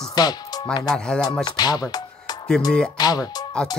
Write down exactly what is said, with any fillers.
as fuck. Might not have that much power. Give me an hour. I'll take